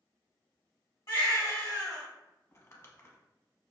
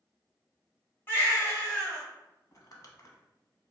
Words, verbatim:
(no speech)